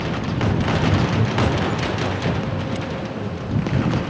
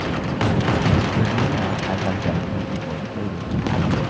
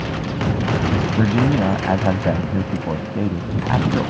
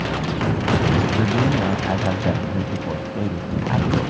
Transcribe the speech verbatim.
Virginia has had seventy-two people extradited to Castro.